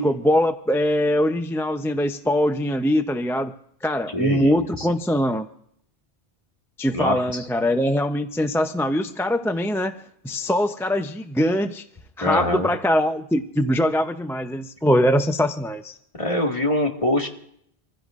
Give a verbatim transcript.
bola é, originalzinha da Spalding ali, tá ligado? Cara, um outro condicional. Te Nossa. falando, cara, ele é realmente sensacional. E os caras também, né? Só os caras gigantes, rápido ah. pra caralho, tipo, jogava demais. Eles, pô, eram sensacionais. É, eu vi um post